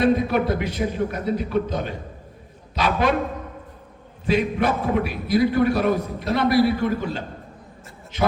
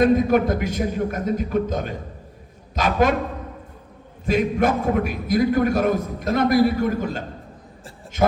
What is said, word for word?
ঠিক করতে বিশ্বাসী লোক কাজে ঠিক করতে হবে। তারপর যে ব্লক কমিটি ইউনিট কমিটি করা হয়েছে, কেন আমরা ইউনিট কমিটি করলাম?